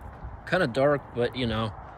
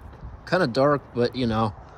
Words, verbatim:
Kind of dark, but you know,